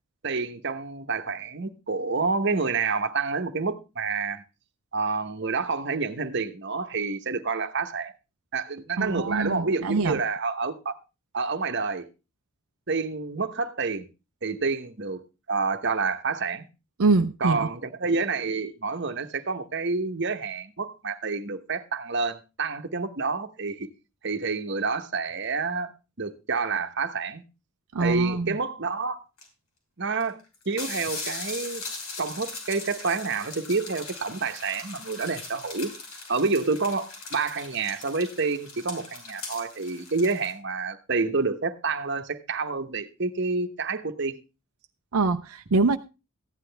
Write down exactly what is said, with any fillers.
tiền trong tài khoản của cái người nào mà tăng đến một cái mức mà uh, người đó không thể nhận thêm tiền nữa thì sẽ được coi là phá sản. À, nó, nó ngược lại đúng không? Ví dụ giống như là ở, ở, ở, ở ngoài đời Tiên mất hết tiền thì Tiên được uh, cho là phá sản. Ừ. Còn ừ. trong cái thế giới này mỗi người nó sẽ có một cái giới hạn mức mà tiền được phép tăng lên, tăng tới cái mức đó thì thì thì người đó sẽ được cho là phá sản. Thì oh. cái mức đó nó chiếu theo cái công thức, cái cách toán nào nó sẽ chiếu theo cái tổng tài sản mà người đó đang sở hữu. Ở ví dụ tôi có ba căn nhà so với Tiên chỉ có một căn nhà thôi thì cái giới hạn mà tiền tôi được phép tăng lên sẽ cao hơn việc cái cái cái của Tiên. Ờ, nếu mà